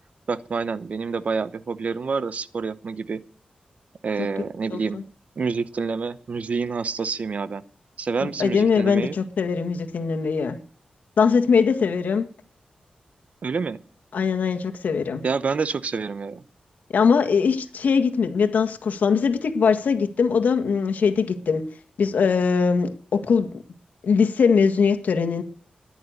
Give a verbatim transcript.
Bıraktım aynen. Benim de bayağı bir hobilerim var da spor yapma gibi. Çok Ee, ne çok. bileyim müzik dinleme. Müziğin hastasıyım ya ben. Sever misin Ay, değil müzik mi? Ben de dinlemeyi? çok severim müzik dinlemeyi. Dans etmeyi de severim. Öyle mi? Aynen aynen çok severim. Ya ben de çok severim ya. Ya ama e, hiç şeye gitmedim ya dans kursuna. Bize bir tek varsa gittim. O da mm, şeyde gittim. Biz e, okul lise mezuniyet törenin.